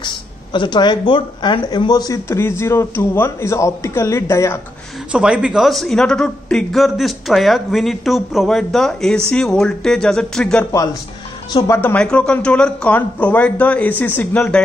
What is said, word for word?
as a TRIAC board, and M O C three zero two one is optically DIAC. So why? Because in order to trigger this TRIAC, we need to provide the A C voltage as a trigger pulse. So but the microcontroller can't provide the A C signal